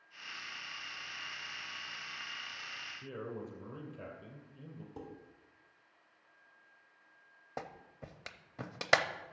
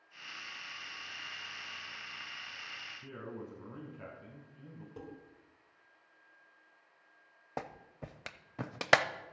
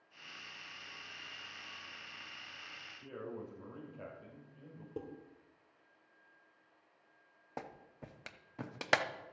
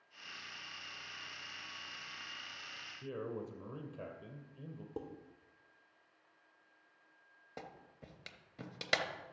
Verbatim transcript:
Here with a maroon capping and